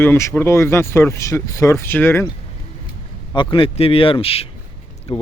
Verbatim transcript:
Burada o yüzden sörfçi, sörfçilerin akın ettiği bir yermiş.